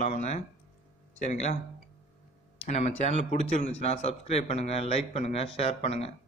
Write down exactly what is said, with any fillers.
சரிங்களா? நம்ம சேனல் பிடிச்சிருந்துச்சுன்னா சப்ஸ்கிரைப் பண்ணுங்கள், லைக் பண்ணுங்கள், ஷேர் பண்ணுங்கள்.